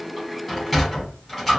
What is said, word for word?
(no speech)